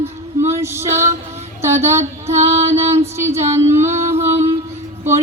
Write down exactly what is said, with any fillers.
তদত্থানাং শ্রীজন্মহম